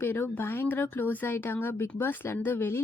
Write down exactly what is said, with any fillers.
பேரும் பயங்கர க்ளோஸ் ஆயிட்டாங்க. பிக் பாஸ்ல இருந்து வெளியில